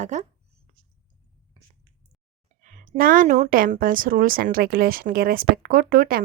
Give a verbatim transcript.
ನಾನು temples rules and ರೆಗ್ಯುಲೇಷನ್ಗೆ respect ಕೊಟ್ಟು temple